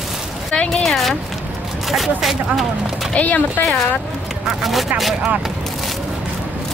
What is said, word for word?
Đây nghe à? Cà chua xanh cho hồn. Ê, giờ một tay à? À, một cà một ọt.